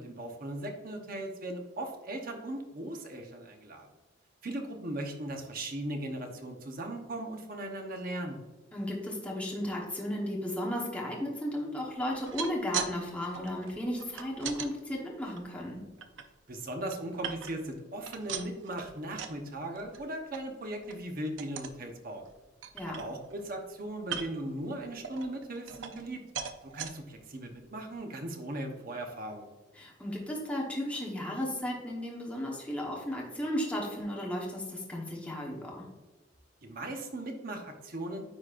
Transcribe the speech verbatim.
dem Bau von Insektenhotels werden oft Eltern und Großeltern eingeladen. Viele Gruppen möchten, dass verschiedene Generationen zusammenkommen und voneinander lernen. Und gibt es da bestimmte Aktionen, die besonders geeignet sind, damit auch Leute ohne Gartenerfahrung oder mit wenig Zeit unkompliziert mitmachen können? Besonders unkompliziert sind offene Mitmach-Nachmittage oder kleine Projekte wie Wildbienenhotels bauen. Ja. Bauchblitzaktionen, bei denen du nur eine Stunde mithilfst, sind beliebt. So kannst du flexibel mitmachen, ganz ohne Vorerfahrung. Und gibt es da typische Jahreszeiten, in denen besonders viele offene Aktionen stattfinden oder läuft das das ganze Jahr über? Die meisten Mitmachaktionen